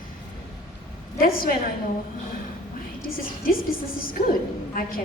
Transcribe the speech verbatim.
That's when I know, oh, this is this business is good. I can